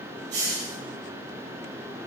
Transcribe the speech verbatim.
(no speech)